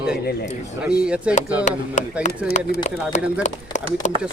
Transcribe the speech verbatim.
आणि याचं एक ताईचं या निमित्तानं अभिनंदन. आम्ही तुमच्या